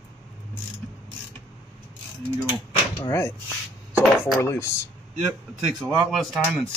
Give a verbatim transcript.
You can go. All right. It's all four loose. Yep. It takes a lot less time than